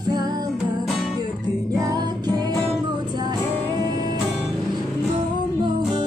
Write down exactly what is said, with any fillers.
Sama ketika